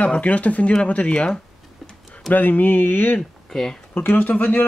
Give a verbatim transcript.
¿Por qué no está encendido la batería? Vladimir. ¿Qué? ¿Por qué no está encendido la